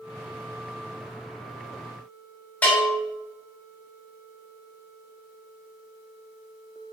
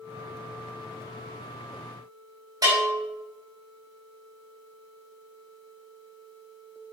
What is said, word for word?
(no speech)